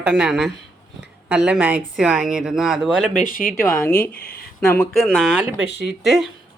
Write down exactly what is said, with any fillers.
കോട്ടനാണ്. നല്ല മാക്സി വാങ്ങിയിരുന്നു. അതുപോലെ ബെഡ്ഷീറ്റ് വാങ്ങി. നമുക്ക് നാല് ബെഡ്ഷീറ്റ്